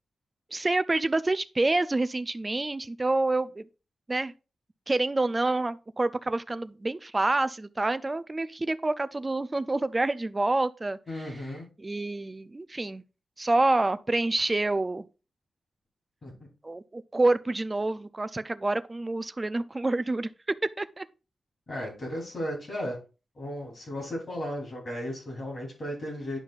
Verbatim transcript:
Sei, eu perdi bastante peso recentemente, então eu, eu, né, querendo ou não, o corpo acaba ficando bem flácido, e tal, então eu meio que queria colocar tudo no lugar de volta Uhum. e, enfim, só preencher o, o, o corpo de novo, com- só que agora com músculo e não com gordura. É interessante, é. Bom, se você for lá jogar isso realmente vai ter jeito